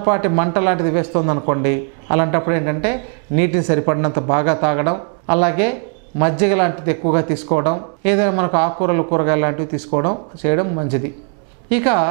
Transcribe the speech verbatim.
పాటి మంట లాంటిది వేస్తుంది అనుకోండి, అలాంటప్పుడు ఏంటంటే నీటిని సరిపడినంత బాగా తాగడం, అలాగే మజ్జిగ లాంటిది ఎక్కువగా తీసుకోవడం, ఏదైనా మనకు ఆకుకూరలు కూరగాయలు లాంటివి తీసుకోవడం చేయడం మంచిది. ఇక